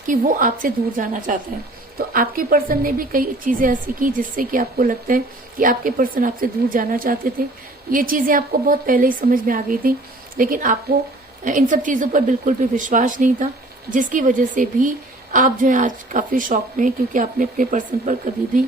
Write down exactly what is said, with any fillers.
कि वो आपसे दूर जाना चाहता है। तो आपके पर्सन ने भी कई चीजें ऐसी की जिससे कि आपको लगता है कि आपके पर्सन आपसे दूर जाना चाहते थे। ये चीजें आपको बहुत पहले ही समझ में आ गई थी, लेकिन आपको इन सब चीजों पर बिल्कुल भी विश्वास नहीं था, जिसकी वजह से भी आप जो है आज काफी शॉक में, क्योंकि आपने अपने पर्सन पर कभी भी